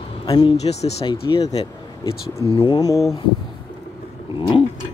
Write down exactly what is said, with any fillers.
I mean, just this idea that it's normal